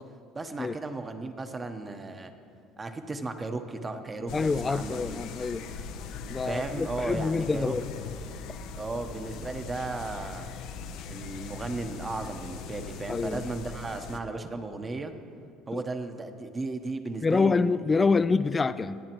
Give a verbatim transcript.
بسمع ايه. كده مغنيين مثلا، آه، اكيد تسمع كايروكي، طبعا كايروكي ايوه اكيد عارف، طبعا. ايوه عارف، ايوه. فاهم، اه بحبه يعني جدا ده برضه. كايروكي. اه بالنسبه لي ده المغني الاعظم بالنسبه لي، فاهم؟ ايوه. فلازم ده اسمع له يا باشا كام اغنيه. هو ده ال- ده- دي دي بالنسبه بيروق لي. المود، بيروق المود بتاعك يعني.